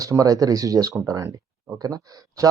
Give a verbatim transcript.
Customer అయితే receive చేసుకుంటారండి. ఓకేనా.